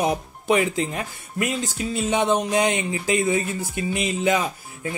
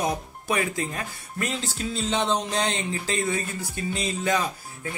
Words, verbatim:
அப்போ எடுத்துங்க. மீதி ஸ்கின் இல்லாதவங்க எங்கிட்ட இது வரைக்கும் இந்த ஸ்கின்னே இல்லை, எங்க